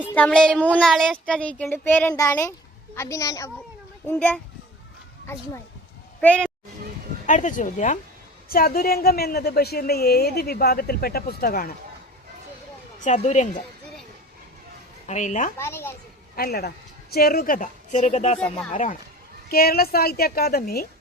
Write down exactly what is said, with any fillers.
നമ്മളതിൽ മൂന്നാളെ എക്സ്ട്രാ ചെയ്തിട്ടുണ്ട്. പേരെന്താണ്? അദ്നാൻ അബു. നിന്റെ അജ്മൽ പേര്? അടുത്ത ചോദ്യം, ചതുരംഗം എന്നത് ബഷീറിന്റെ ഏത് വിഭാഗത്തിൽപ്പെട്ട പുസ്തകമാണ്? ചതുരംഗം അറിയില്ല? അല്ലടാ, ചെറുകഥ ചെറുകഥാ സമാഹാരമാണ്. കേരള സാഹിത്യ അക്കാദമി